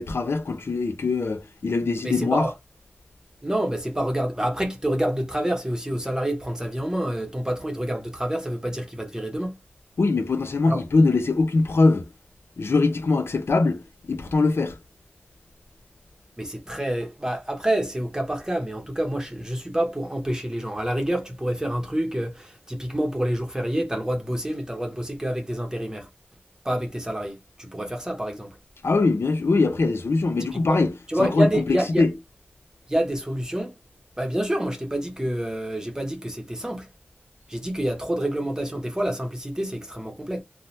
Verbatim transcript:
travers quand tu et que euh, il a eu des Mais idées c'est noires. pas. Non, bah c'est pas regarder. Bah, après, qu'il te regarde de travers, c'est aussi au salarié de prendre sa vie en main. Euh, ton patron, il te regarde de travers, ça veut pas dire qu'il va te virer demain. Oui, mais potentiellement, il Alors, peut ne laisser aucune preuve juridiquement acceptable et pourtant le faire. Mais c'est très. Bah, après, c'est au cas par cas, mais en tout cas, moi, je, je suis pas pour empêcher les gens. À la rigueur, tu pourrais faire un truc, euh, typiquement pour les jours fériés, t'as le droit de bosser, mais t'as le droit de bosser qu'avec des intérimaires, pas avec tes salariés. Tu pourrais faire ça, par exemple. Ah oui, bien sûr. Oui, après, il y a des solutions. Mais du coup, Typiquement. pareil, Tu c'est vois, il y encore a une des, il y a, il y a- complexité. il y a des solutions. Bah, bien sûr, moi, je t'ai pas dit que, euh, j'ai pas dit que c'était simple. J'ai dit qu'il y a trop de réglementation. Des fois, la simplicité, c'est extrêmement complexe.